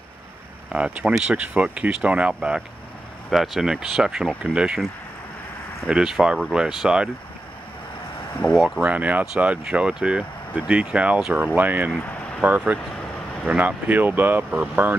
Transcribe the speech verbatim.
Uh, twenty-six foot Keystone Outback. That's in exceptional condition. It is fiberglass sided. I'm gonna walk around the outside and show it to you. The decals are laying perfect. They're not peeled up or burned